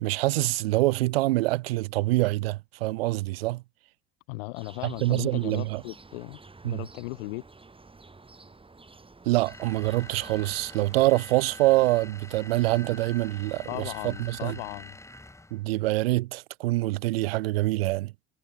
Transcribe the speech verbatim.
مش حاسس اللي هو فيه طعم الاكل الطبيعي ده، فاهم قصدي صح؟ انا انا فاهمك. حتى طب مثلا انت جربت لما جربت تعمله في البيت؟ لا، ما جربتش خالص. لو تعرف وصفة بتعملها انت دايما، الوصفات طبعا مثلا طبعا. دي، يبقى يا ريت تكون قلت لي حاجة جميلة يعني.